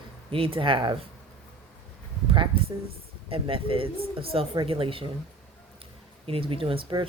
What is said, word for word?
You need to have practices and methods of self-regulation. You need to be doing spiritual